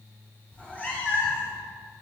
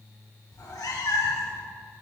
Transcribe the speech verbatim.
(no speech)